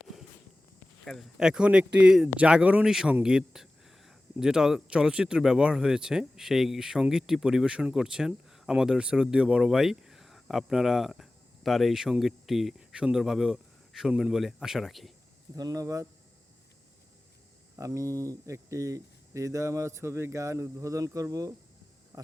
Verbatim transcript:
এখন একটি জাগরণী সঙ্গীত যেটা চলচ্চিত্র ব্যবহার হয়েছে সেই সঙ্গীতটি পরিবেশন করছেন আমাদের শ্রদ্ধেয় বড় ভাই। আপনারা তার এই সঙ্গীতটি সুন্দরভাবে শুনবেন বলে আশা রাখি। ধন্যবাদ। আমি একটি হৃদয় আমার ছবির গান উদ্বোধন করব।